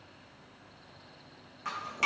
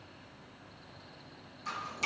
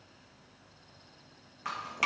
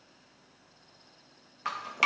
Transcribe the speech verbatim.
(no speech)